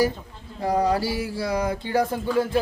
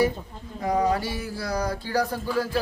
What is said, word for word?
आणि क्रीडा संकुलनच्या